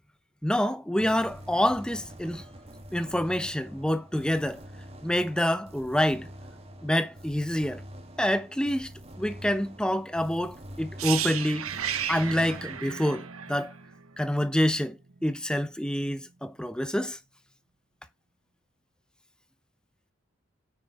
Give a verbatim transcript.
No, we are all this in- information both together make the ride bet easier. At least we can talk about it openly, unlike before. The conversation itself is a progresses.